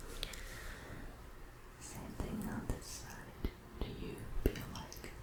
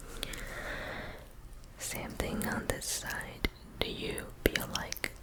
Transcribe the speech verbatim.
Same thing on this side. Do you feel like